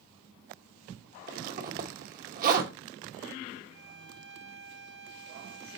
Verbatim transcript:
(no speech)